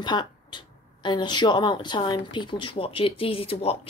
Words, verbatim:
packed in a short amount of time. People just watch it. It's easy to watch.